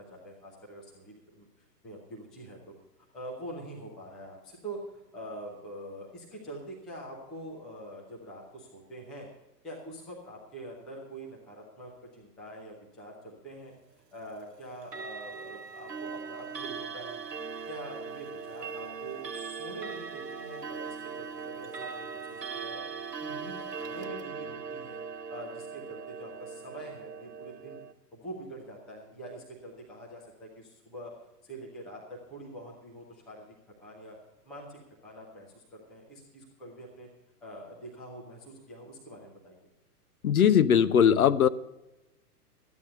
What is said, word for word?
चाहते हैं, खासकर अगर संगीत में आपकी रुचि है तो वो नहीं हो पा रहा है आपसे। तो इसके चलते क्या आपको जब रात को सोते हैं, क्या उस वक्त आपके अंदर कोई नकारात्मक चिंताएँ या विचार चलते हैं? क्या आपको अपराध बोध होता है? क्या ये विचार आपको सोने नहीं देते हैं, जिसके चलते कभी ऐसा आपने महसूस किया है कि नींद आने में देरी होती है, जिसके चलते जो आपका समय है दिन पूरे दिन वो बिगड़ जाता है? या इसके चलते कहा जा सकता है कि सुबह से लेकर रात तक थोड़ी बहुत भी हो तो शारीरिक थकान या मानसिक थकान आप महसूस करते हैं? इस चीज़ को कभी भी आपने अ, देखा हो, महसूस किया हो, उसके बारे में बताइए? जी, जी, बिल्कुल। अब